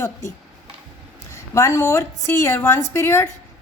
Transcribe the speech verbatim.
होती. One more, see here, ones period